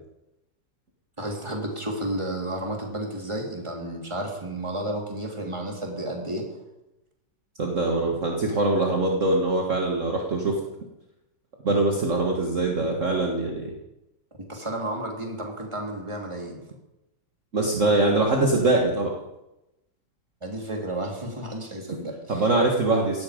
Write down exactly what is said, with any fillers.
عايز تحب تشوف ال- الأهرامات اتبنت ازاي؟ انت مش عارف ان الموضوع ده ممكن يفرق مع ناس قد قد ايه؟ تصدق انا نسيت حوار الاهرامات ده، ان هو فعلا لو رحت وشفت بنوا بس الاهرامات ازاي، ده فعلا يعني. انت سنة من عمرك دي انت ممكن تعمل بيها ملايين. بس ده يعني ده لو حد صدقني طبعا. هذه الفكرة بقى محدش هيصدق. طب انا عرفت لوحدي